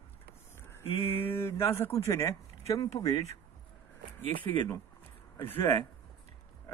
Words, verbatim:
I na zakończenie chciałbym powiedzieć jeszcze jedno, że